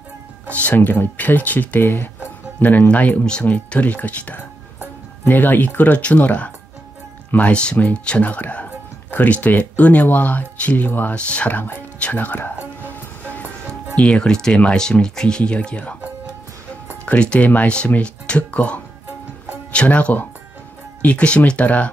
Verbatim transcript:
성경을 펼칠 때에 너는 나의 음성을 들을 것이다. 내가 이끌어 주노라. 말씀을 전하거라. 그리스도의 은혜와 진리와 사랑을 전하거라. 이에 그리스도의 말씀을 귀히 여겨 그리스도의 말씀을 듣고 전하고 이끄심을 따라